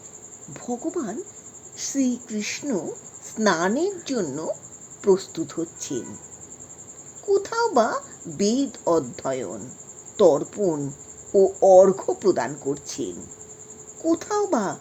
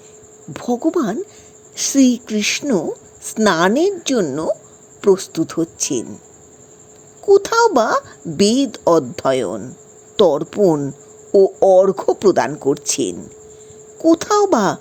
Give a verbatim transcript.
ভগবান শ্রীকৃষ্ণ স্নানের জন্য প্রস্তুত হচ্ছেন। কোথাও বা বেদ অধ্যয়ন, তর্পণ ও অর্ঘ্য প্রদান করছেন, কোথাও বা